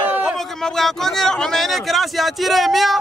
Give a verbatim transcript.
Obo ke mabwa kongera omene krasi atire mia